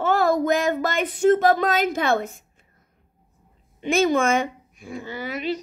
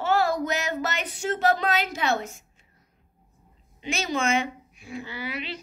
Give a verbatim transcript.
all with my super mind powers. Meanwhile,